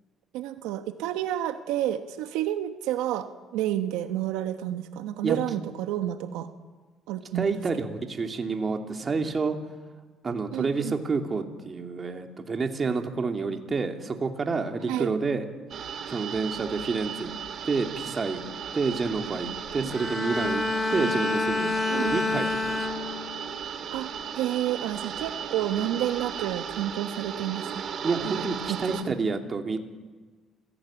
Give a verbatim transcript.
え、なんか、イタリアで、そのフィレンツェがメインで回られたんですか？なんかいや、きミラノとかローマとかあると思北イタリアをうんですけど。中心に回って、最初、あの、トレビソうんうん。空港っていう、えっと、ベネツィアのところに降りて、そこから陸路はい。で、その電車でフィレンツェ行って、ピサ行って、ジェノバ行って、それでミラン行って、自分の住んでるところに帰ってきました。あ、へえ、あ、じゃあ結構まんべんなく観光されてんですね。いや、本当に北イタリアとみ